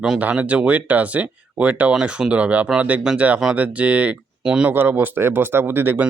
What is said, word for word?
এবং ধানের যে ওয়েটটা আছে ওয়েটটাও অনেক সুন্দর হবে। আপনারা দেখবেন যে আপনাদের যে অন্য কারো বস্তা বস্তা প্রতি দেখবেন